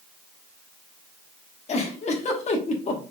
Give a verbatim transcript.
I know.